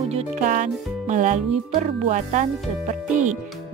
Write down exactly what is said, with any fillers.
diwujudkan melalui perbuatan seperti